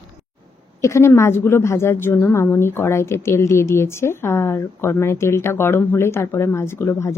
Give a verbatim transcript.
এখানে মাছগুলো ভাজার জন্য মামনি কড়াইতে তেল দিয়ে দিয়েছে, আর মানে তেলটা গরম হলেই তারপরে মাছগুলো ভাজা